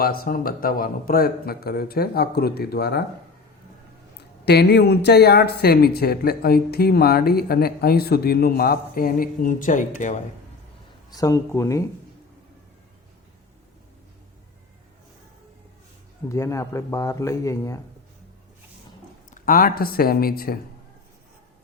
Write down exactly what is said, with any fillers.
વાસણ બતાવવાનો પ્રયત્ન કર્યો છે આકૃતિ દ્વારા। તેની ઊંચાઈ આઠ સેમી છે એટલે અહીંથી માંડી અને અહીં સુધીનું માપ એની ઊંચાઈ કહેવાય શંકુની, જેને આપણે બહાર લઈએ અહીંયા આઠ સેમી છે।